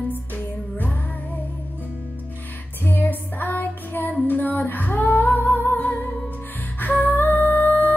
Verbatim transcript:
been right. Tears I cannot hide.